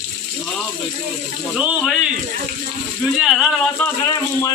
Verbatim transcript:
લો ભાઈ તું જે હજાર વાતો કરે હું